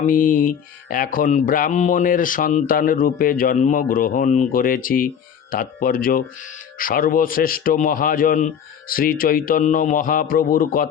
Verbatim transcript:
আমি এখন ব্রাহ্মণের সন্তান রূপে জন্মগ্রহণ করেছি। তাৎপর্য, সর্বশ্রেষ্ঠ মহাজন শ্রী চৈতন্য মহাপ্রভুর কথা